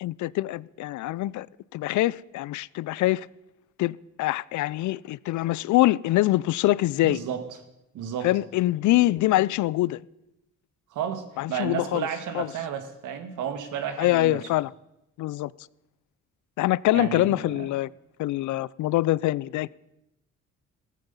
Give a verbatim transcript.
انت تبقى يعني عارف انت تبقى خايف، يعني مش تبقى خايف، تبقى ح- يعني ايه، تبقى مسؤول الناس بتبص لك ازاي. بالظبط فاهم؟ بالظبط. ان دي دي ما عادتش موجوده، خالص ما عادتش بقى موجوده الناس كلها خالص عايشه لنفسها خالص. بس، فاهم؟ فهو مش فارق اي حد ايوه غير ايوه نفسه. فعلا، بالظبط. احنا اتكلم كلامنا في يعني ال في ال في الموضوع ده تاني ده.